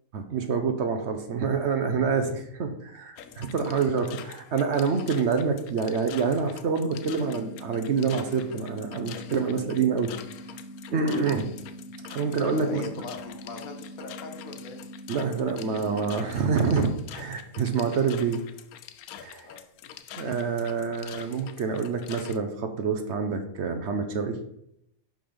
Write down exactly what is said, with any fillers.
مش موجود طبعا خالص. انا انا, أنا اسف. انا انا ممكن لعلمك يعني يعني انا على فكره برضه بتكلم على على الجيل اللي انا عاصرته. انا انا بتكلم عن الناس القديمه قوي. ممكن اقول لك لا لا ما, ما مش معترف بيه. آه ممكن اقول لك مثلا في خط الوسط عندك محمد شوقي.